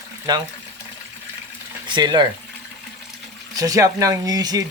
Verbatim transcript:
ng sealer. Sa shop ng Yeezy